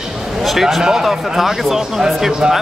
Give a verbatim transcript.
Steht Sport auf der Tagesordnung. Es gibt